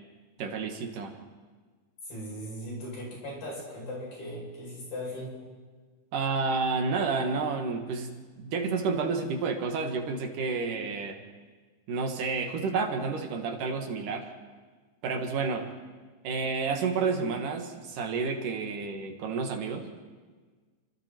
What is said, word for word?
Te felicito. Sí, sí, sí, sí, ¿tú qué, qué cuentas? Cuéntame qué, qué hiciste al fin. Ah, nada, no, pues ya que estás contando ese tipo de cosas, yo pensé que, no sé, justo estaba pensando si contarte algo similar, pero pues bueno, eh, hace un par de semanas salí de que con unos amigos.